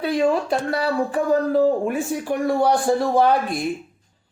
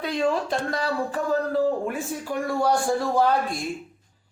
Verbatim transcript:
ವ್ಯಕ್ತಿಯು ತನ್ನ ಮುಖವನ್ನು ಉಳಿಸಿಕೊಳ್ಳುವ ಸಲುವಾಗಿ